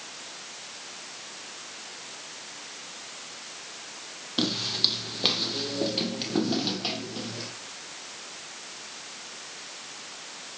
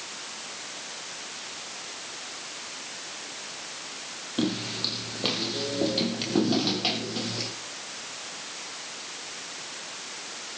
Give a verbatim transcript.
(no speech)